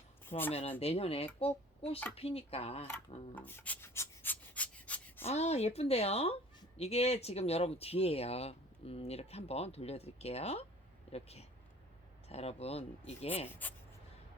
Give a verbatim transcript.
그러면은 내년에 꼭 꽃이 피니까. 어. 아, 예쁜데요? 이게 지금 여러분 뒤에요. 음, 이렇게 한번 돌려드릴게요. 이렇게. 자, 여러분, 이게